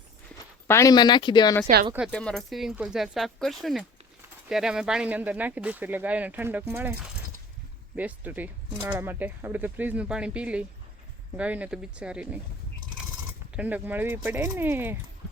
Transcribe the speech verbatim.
પાણીમાં નાખી દેવાનો છે. આ વખતે અમારો સ્વિમિંગ પુલ જ્યારે સાફ કરશું ને ત્યારે અમે પાણીની અંદર નાખી દઈશું એટલે ગાયોને ઠંડક મળે. બેસ્ટ રહી ઉનાળા માટે. આપણે તો ફ્રીજનું પાણી પી લઈ, ગાયોને તો બિચારી નહીં ઠંડક મળવી પડે ને.